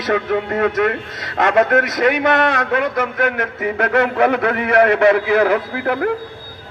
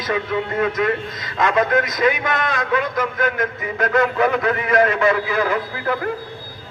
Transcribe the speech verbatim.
বিসর্জন দিয়েছে আমাদের সেই মা গণতন্ত্রের নেত্রী বেগম খালেদা জিয়া এবার কেয়ার হসপিটালে।